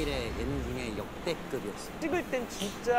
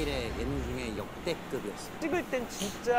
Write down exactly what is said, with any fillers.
일의 예능 중에 역대급이었어요. 찍을 땐 진짜